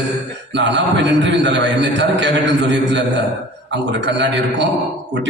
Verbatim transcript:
நானா போய் நின்று இந்த என்னைத்தாலும் கேட்கட்டுன்னு சொல்லியிருக்கல, அங்கே ஒரு கண்ணாடி இருக்கும்.